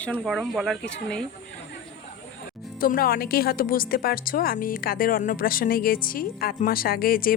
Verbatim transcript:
ভীষণ গরম, বলার কিছু নেই। তোমরা অনেকেই হয়তো বুঝতে পারছো আমি কাদের অন্নপ্রাশনে গেছি। আট মাস আগে যে